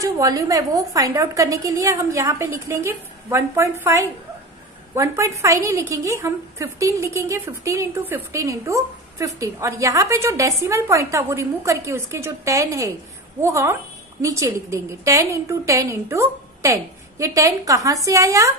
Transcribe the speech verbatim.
जो वॉल्यूम है वो फाइंड आउट करने के लिए हम यहाँ पे लिख लेंगे one point five one point five नहीं लिखेंगे, हम फिफ्टीन लिखेंगे, fifteen into fifteen into fifteen. और यहाँ पे जो डेसिमल पॉइंट था वो रिमूव करके उसके जो टेन है वो हम नीचे लिख देंगे, ten into ten into ten. ये टेन कहाँ से आया,